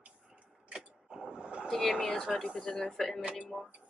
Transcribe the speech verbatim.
He gave me his hoodie because I couldn't fit him anymore.